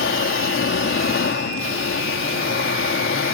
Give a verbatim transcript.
(no speech)